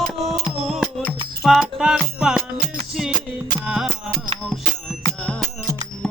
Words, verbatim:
পাতার পানে সিনাও সাজাইয়া